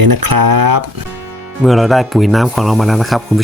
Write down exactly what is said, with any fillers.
นะครับเมื่อเราได้ปุ๋ยน้ำของเรามาแล้วนะครับคุณ